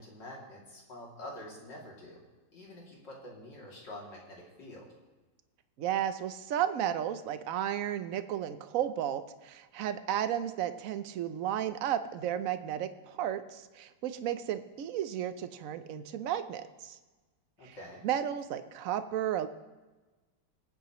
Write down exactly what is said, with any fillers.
to magnets, while others never do, even if you put them near a strong magnetic field. Yes, well, some metals like iron, nickel, and cobalt have atoms that tend to line up their magnetic parts, which makes them easier to turn into magnets. Okay. Metals like copper,